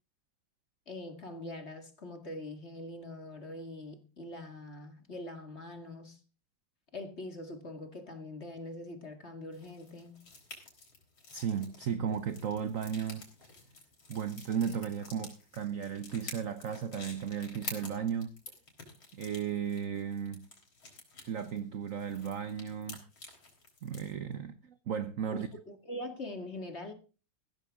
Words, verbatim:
Eh, cambiaras, como te dije, el inodoro y, y, la, y el lavamanos, el piso, supongo que también debe necesitar cambio urgente. Sí, sí, como que todo el baño. Bueno, entonces me tocaría como cambiar el piso de la casa, también cambiar el piso del baño, eh, la pintura del baño. eh, bueno, mejor dicho. Yo diría que en general